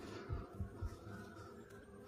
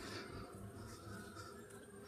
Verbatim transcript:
(no speech)